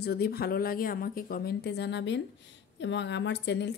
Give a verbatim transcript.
যদি ভালো লাগে আমাকে কমেন্টে জানাবেন এবং আমার চ্যানেল